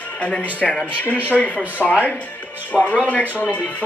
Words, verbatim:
and then you stand. I'm just going to show you from side. Squat row. Next one will be